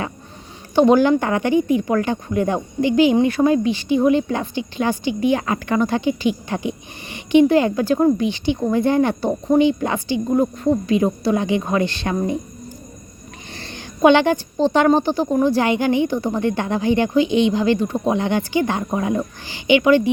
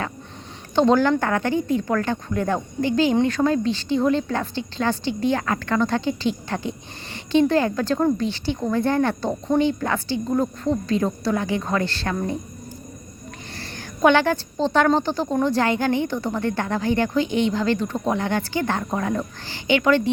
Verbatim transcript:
তো বললাম তাড়াতাড়ি তিরপলটা খুলে দাও। দেখবে এমনি সময় বৃষ্টি হলে প্লাস্টিক প্লাস্টিক দিয়ে আটকানো থাকে, ঠিক থাকে, কিন্তু একবার যখন বৃষ্টি কমে যায় না, তখন এই প্লাস্টিকগুলো খুব বিরক্ত লাগে ঘরের সামনে। কলা গাছ পোতার মতো তো কোনো জায়গা নেই, তো তোমাদের দাদাভাই দেখো এইভাবে দুটো কলা গাছকে দাঁড় করালো। এরপরে